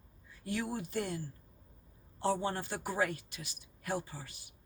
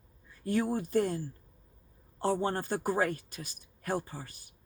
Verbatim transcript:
You then are one of the greatest helpers.